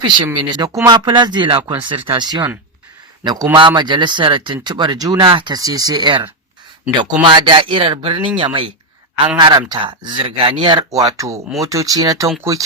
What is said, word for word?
ofishin minista da kuma Place de la Concertation da kuma Majalisar Tuntuɓar Juna ta C C R da kuma da'irar birnin Yamai an haramta zirganiyar wato motoci na tankoki